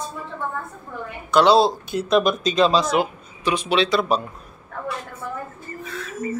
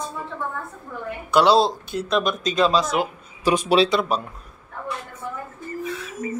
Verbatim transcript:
Mau coba masuk boleh? Kalau kita bertiga masuk, boleh. Terus boleh terbang. Tak boleh terbang lagi.